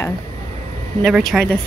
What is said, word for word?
Never tried this.